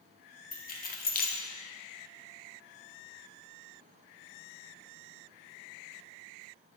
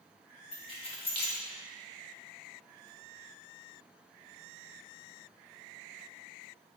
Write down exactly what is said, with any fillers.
(no speech)